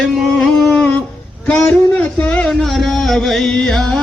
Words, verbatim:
కరుణతో నరవయ్యా